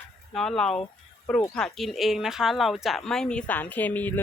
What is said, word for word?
เนาะเราปลูกผักกินเองนะคะเราจะไม่มีสารเคมีเลย